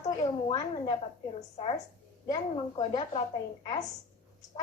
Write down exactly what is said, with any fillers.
Satu ilmuwan mendapat virus SARS dan mengkode protein S